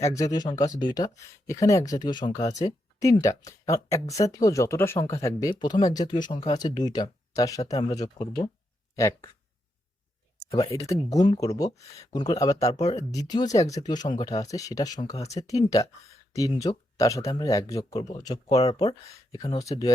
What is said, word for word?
এক জাতীয় সংখ্যা আছে দুইটা, এখানে এক জাতীয় সংখ্যা আছে তিনটা। এখন এক জাতীয় যতটা সংখ্যা থাকবে, প্রথম এক জাতীয় সংখ্যা আছে দুইটা, তার সাথে আমরা যোগ করব এক। এবার এটাতে গুণ করব, গুণ করে আবার তারপর দ্বিতীয় যে এক জাতীয় সংখ্যাটা আছে সেটার সংখ্যা আছে তিনটা, তিন যোগ তার সাথে আমরা এক যোগ করব, যোগ করার পর এখানে হচ্ছে দুই